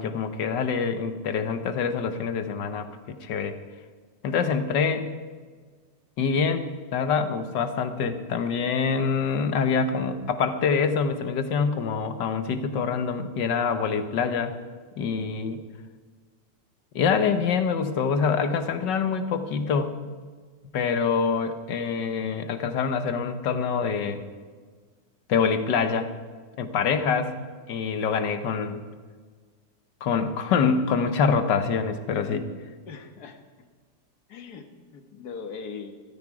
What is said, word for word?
Yo como que dale, interesante hacer eso los fines de semana, porque chévere. Entonces entré y bien, la verdad me gustó bastante. También había como, aparte de eso, mis amigos iban como a un sitio todo random y era voley playa. Y, y dale, bien, me gustó. O sea, alcancé a entrenar muy poquito, pero eh, alcanzaron a hacer un torneo de, de voley playa en parejas y lo gané con con, con, con muchas rotaciones, pero sí. No, eh,